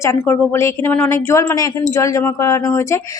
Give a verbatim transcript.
চান করবো বলে এখানে মানে অনেক জল মানে এখানে জল জমা করানো হয়েছে।